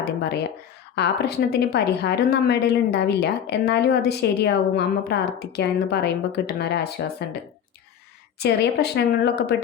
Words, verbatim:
ആദ്യം പറയുക. ആ പ്രശ്നത്തിന് പരിഹാരം നമ്മുടെ ഇടയിൽ ഉണ്ടാവില്ല, എന്നാലും അത് ശരിയാവും, അമ്മ പ്രാർത്ഥിക്കുക എന്ന് പറയുമ്പോൾ കിട്ടുന്ന ഒരു ആശ്വാസമുണ്ട്. ചെറിയ പ്രശ്നങ്ങളിലൊക്കെ പെട്ട്